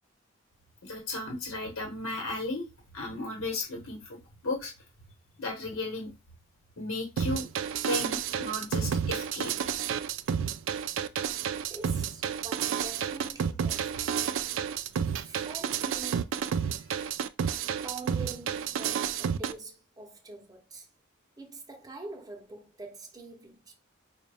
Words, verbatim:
That sounds right up my alley. I'm always looking for books that really make you think, not just escape. This one definitely does that. It's like being pondering them for days afterwards. It's the kind of a book that stays with you.